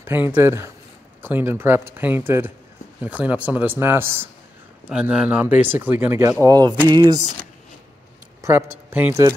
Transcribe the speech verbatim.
painted, cleaned and prepped, painted. I'm gonna clean up some of this mess. And then I'm basically gonna get all of these prepped, painted,